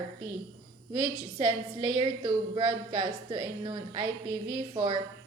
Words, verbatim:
which sends layer two broadcast to a known I P v four